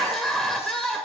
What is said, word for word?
(no speech)